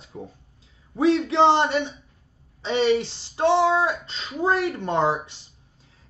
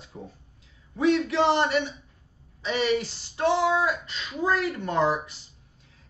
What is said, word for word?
Cool. We've got an, a Star Trademarks